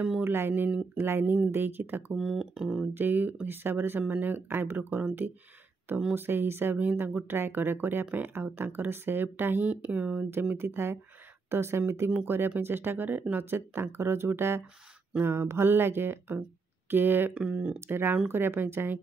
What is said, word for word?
मु lining lining देकी ताकू मु जे हिसाब रे समान आईब्रो करती तो मु से हिसाब ही तांको ट्राई करे करिया पे आ तांकर शेपटा ही जेमिति थाए तो सेमिति मु करिया पे चेष्टा करे नचेत तांकर जोटा भल लागे के राउंड करिया पे चाहे